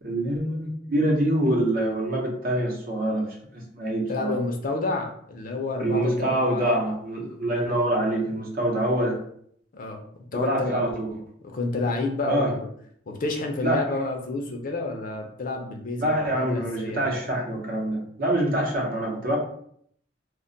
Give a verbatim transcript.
النمر الكبيرة دي وال- والماب التانية الصغيرة مش فاكر اسمها ايه لا، تقريبا. والمستودع اللي هو أربعة تلاتة أربعة. المستودع. الله ينور عليك، المستودع هو ده. اه، انت كنت بلعب فيه على طول. كنت لعيب بقى اه. و... وبتشحن في لا. اللعبة بقى فلوس وكده، ولا بتلعب بالبيزك لا يا عم، مش بتاع الأساسية؟ الشحن والكلام ده، لا مش بتاع الشحن، انا كنت